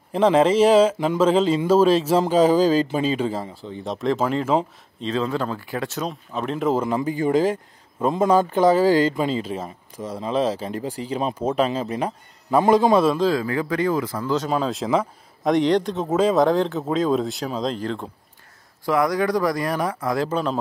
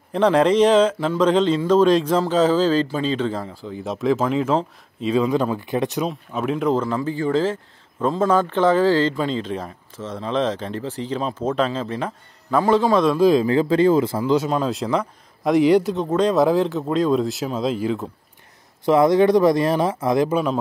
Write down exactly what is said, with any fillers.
ஏன்னா நிறைய நண்பர்கள் இந்த ஒரு எக்ஸாமுக்காகவே வெயிட் பண்ணிகிட்டு இருக்காங்க. ஸோ இது அப்ளை பண்ணிட்டோம், இது வந்து நமக்கு கிடச்சிரும் அப்படின்ற ஒரு நம்பிக்கையோடவே ரொம்ப நாட்களாகவே வெயிட் பண்ணிக்கிட்டு இருக்காங்க. ஸோ அதனால் கண்டிப்பாக சீக்கிரமாக போட்டாங்க அப்படின்னா நம்மளுக்கும் அது வந்து மிகப்பெரிய ஒரு சந்தோஷமான விஷயந்தான். அது ஏற்றுக்கக்கூடிய வரவேற்கக்கூடிய ஒரு விஷயமாக தான் இருக்கும். ஸோ அதுக்கடுத்து பார்த்திங்கன்னா அதே போல் நம்ம